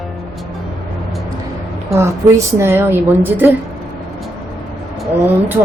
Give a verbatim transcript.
와, 보이시나요? 이 먼지들? 엄청